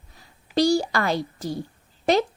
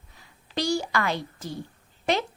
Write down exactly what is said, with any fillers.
P I T, pit.